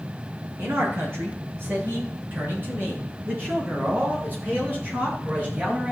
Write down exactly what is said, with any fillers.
In our country, said he, turning to me, the children are all as pale as chalk or as yellow